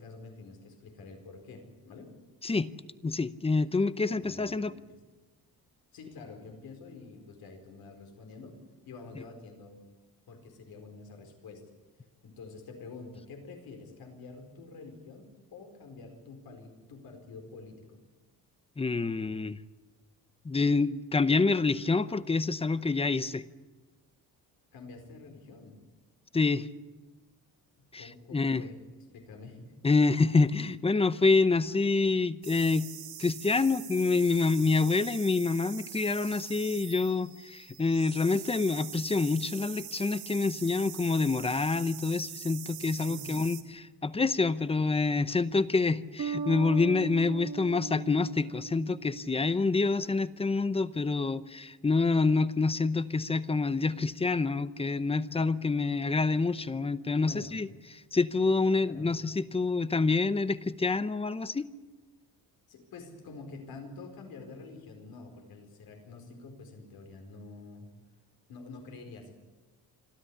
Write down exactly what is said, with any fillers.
caso me tienes que explicar el por qué, ¿vale? Sí, sí. Eh, ¿Tú me quieres empezar haciendo? Sí, claro, yo empiezo y pues ya ahí tú me vas respondiendo y vamos debatiendo por qué sería buena esa respuesta. Entonces te pregunto, ¿qué prefieres, cambiar tu religión o cambiar tu, pali- tu partido político? Mm, de cambiar mi religión porque eso es algo que ya hice. ¿Cambiaste de religión? Sí. ¿Cómo, cómo Eh, fue? Explícame. eh, bueno, fui, nací eh, cristiano. Mi, mi, mam- mi abuela y mi mamá me criaron así y yo eh, realmente me aprecio mucho las lecciones que me enseñaron como de moral y todo eso. Siento que es algo que aún aprecio, pero eh, siento que me volví, me, me he vuelto más agnóstico. Siento que sí hay un Dios en este mundo, pero no, no, no siento que sea como el Dios cristiano, que no es algo que me agrade mucho. Pero no sé Bueno, si, si tú, aún e- bueno. no sé si tú también eres cristiano o algo así. Sí, pues como que tanto cambiar de religión, no, porque al ser agnóstico, pues en teoría no, no, no creerías.